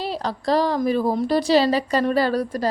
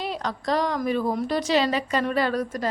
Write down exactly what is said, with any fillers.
అక్క మీరు home tour చేయండి అక్క అని కూడా అడుగుతున్నారు.